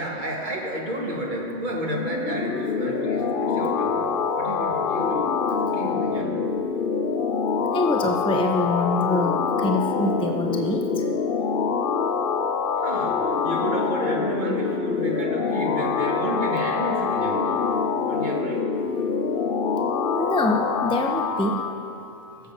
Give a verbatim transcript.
I, I, I told you what I would do. I would have done that. It's your turn. What do you do? Clean the kitchen. I would offer everyone the kind of food they want to eat. Huh. You would offer everyone the food they kind of eat, then there won't be any animals in the jungle. Don't you agree? No, there would be.